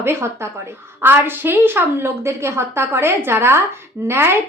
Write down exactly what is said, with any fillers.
হত্যা করে, আর সেই সব লোকদেরকে হত্যা করে যারা ন্যায়